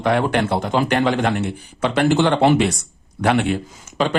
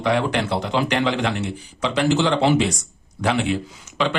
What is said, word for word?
होता है वो टेन का होता है, तो हम टेन वाले पे ध्यान देंगे। परपेंडिकुलर अपॉन बेस, ध्यान रखिए